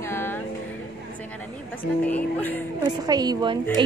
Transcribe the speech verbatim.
Kasi nga nani, basta ka-ibon. Basta ka-ibon.